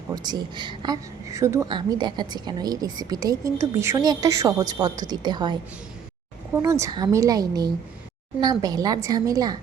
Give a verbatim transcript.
করছি। আর শুধু আমি দেখাচ্ছি কেন, এই রেসিপিটাই কিন্তু ভীষণই একটা সহজ পদ্ধতিতে হয়, কোনো ঝামেলাই নেই, না বেলার ঝামেলা